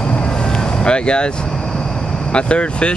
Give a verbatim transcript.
Alright guys, my third fish